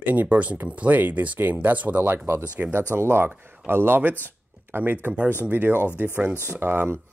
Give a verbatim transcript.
any person can play this game. That's what I like about this game. That's Unlock. I love it. I made comparison video of different um,